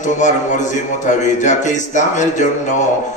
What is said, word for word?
তোমার মর্জি মোতাবেক যাকে ইসলামের জন্য